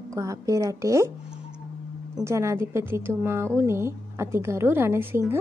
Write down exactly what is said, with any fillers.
අපේ රටේ ජනාධිපතිතුමා වුණේ අතිගරු රණසිංහ